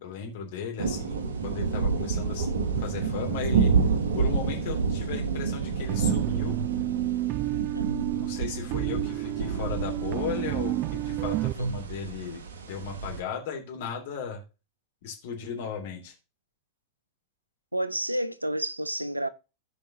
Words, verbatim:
Eu lembro dele, assim, quando ele estava começando a s- fazer fama e por um momento eu tive a impressão de que ele sumiu. Não sei se fui eu que fiquei fora da bolha ou que de fato a fama dele deu uma apagada e do nada explodiu novamente. Pode ser que talvez fosse engra